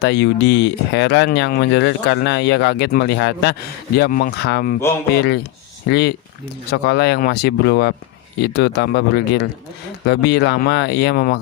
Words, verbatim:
Tayudi. Heran yang menjerit karena ia kaget melihatnya. Dia menghampiri sekolah yang masih beruap itu tanpa berpikir lebih lama. Ia memakan